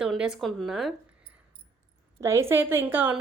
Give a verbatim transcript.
వండేసుకుంటున్నా. Rice అయితే ఇంకా